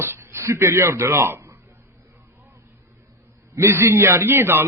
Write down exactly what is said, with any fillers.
supérieure de l'homme. Mais il n'y a rien dans